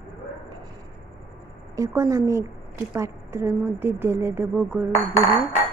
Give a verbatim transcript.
এখন আমি একটি পাত্রের মধ্যে ঢেলে দেব গরুর গুঁড়ো।